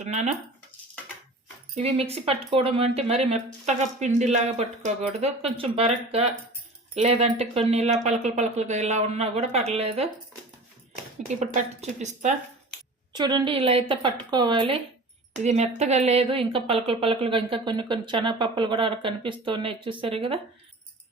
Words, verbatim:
చెప్తున్నాను. ఇవి మిక్సీ పట్టుకోవడం అంటే మరి మెత్తగా పిండిలాగా పట్టుకోకూడదు, కొంచెం బరక్గా లేదంటే కొన్ని ఇలా పలకలు పలకలుగా ఇలా ఉన్నా కూడా పర్లేదు. మీకు ఇప్పుడు పట్టి చూపిస్తా చూడండి. ఇలా అయితే పట్టుకోవాలి. ఇది మెత్తగా లేదు, ఇంకా పలకలు పలకలుగా ఇంకా కొన్ని కొన్ని శనగపప్పులు కూడా కనిపిస్తున్నాయి చూసారు కదా.